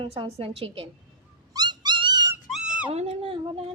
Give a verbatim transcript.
Ang sounds ng chicken. Oh, wala na, wala